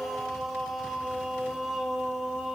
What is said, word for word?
(no speech)